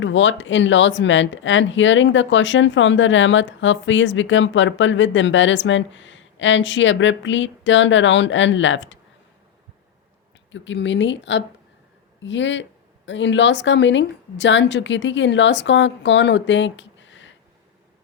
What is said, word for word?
what in-laws meant, and hearing the question from the Rahmat, her face became purple with embarrassment and she abruptly turned around and left. क्योंकि mini अब ये in laws का meaning जान चुकी थी कि in laws कौन कौन होते हैं,